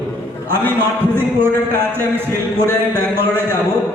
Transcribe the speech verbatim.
আমি north facing product আছে, আমি সেল করে আমি ব্যাঙ্গালোরে যাব।